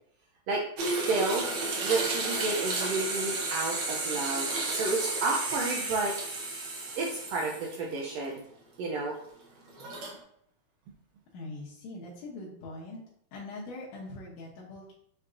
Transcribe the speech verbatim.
Like still, the season is really out of love. So it's awkward, but it's part of the tradition, you know. I see. That's a good point. Another unforgettable